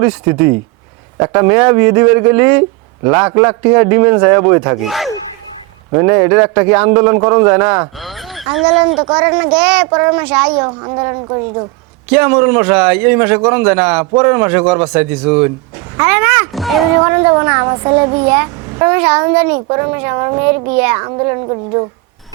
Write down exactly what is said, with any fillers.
পরিস্থিতি একটা মেয়ে বিয়ে দিবার গেলি লাখ লাখ টাকা ডিমেন্স আয়া বই থাকে মানে এটার একটা কি আন্দোলন করন যায় না? আন্দোলন তো করেন না গে, পরের মাসে আইও আন্দোলন করি দো। কি আমরুল মশাই এই মাসে করন যায় না, পরের মাসে করবা চাই দিছুন। আরে না এই করন যাব না, আমার ছেলে বিয়ে পরের মাসে আন্দোলন, পরের মাসে আমার মেয়ের বিয়ে, আন্দোলন করি দো।